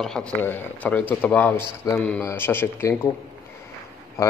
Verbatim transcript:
شرحت طريقة الطباعة باستخدام شاشة كينكو.